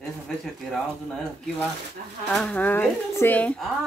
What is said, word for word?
Esa fecha que grabamos una vez aquí va. Ajá, sí. Ah.